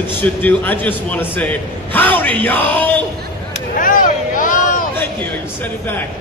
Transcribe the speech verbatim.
should do. I just want to say, howdy, y'all! Howdy, y'all! Thank you. You said it back.